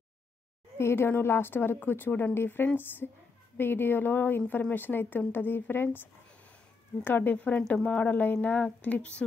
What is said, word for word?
వీడియోను లాస్ట్ వరకు చూడండి ఫ్రెండ్స్. వీడియోలో ఇన్ఫర్మేషన్ అయితే ఉంటుంది ఫ్రెండ్స్. ఇంకా డిఫరెంట్ మోడల్ అయిన క్లిప్స్